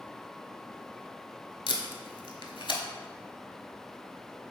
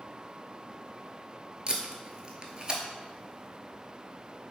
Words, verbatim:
(no speech)